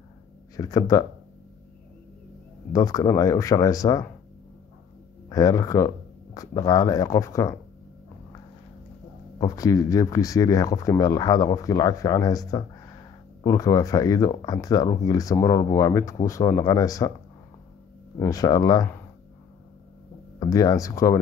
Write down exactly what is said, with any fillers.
shirkadda dadka dhan ay u shaqeysaa heerarka dhaqaale ee qofka qofkii jeebkiisa yar yahay qofkii meel laxaada qofkii lacag fiican haysta dhulka waa faa'iido hantida dhulka gelisa mar walba waa mid kuu soo noqonaysa insha Allah haddii aan si kooban